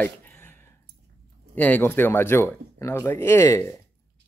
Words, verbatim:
like, you ain't gonna steal my joy. And I was like, yeah.